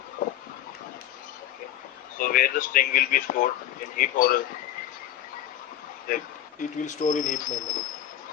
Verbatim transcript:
Okay. So where the string will be stored, in heap or? It will store in heap memory.